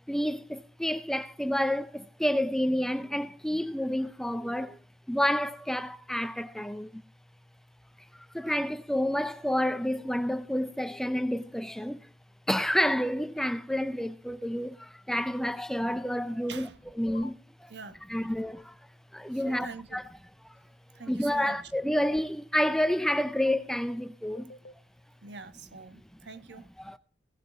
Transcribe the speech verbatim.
Please stay flexible, stay resilient, and keep moving forward one step at a time. So, thank you so much for this wonderful session and discussion. I'm really thankful and grateful to you that you have shared your views with me, Yeah. and uh, you So have thank you. just Thank you you so have much. really I really had a great time with you. Yeah. So thank you.